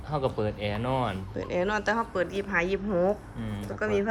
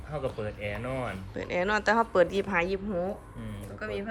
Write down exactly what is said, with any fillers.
เขาก็เปิดแอร์นอนเปิดแอร์นอนแต่เขาเปิดยี่สิบห้า ยี่สิบหกแล้วก็มี